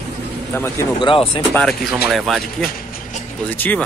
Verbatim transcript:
Estamos aqui no grau, sempre para aqui, João Malevade aqui. Positiva.